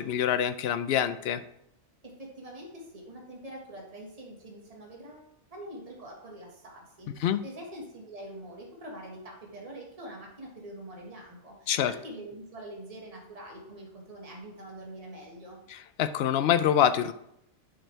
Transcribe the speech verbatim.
per migliorare anche l'ambiente? Effettivamente sì, una temperatura tra i sedici e i diciannove gradi aiuta il corpo a rilassarsi. Mh-mh. Se sei sensibile ai rumori, puoi provare dei tappi per l'orecchio o una macchina per il rumore bianco. Certo. Anche le lenzuola leggere e naturali come il cotone aiutano a dormire meglio. Ecco, non ho mai provato il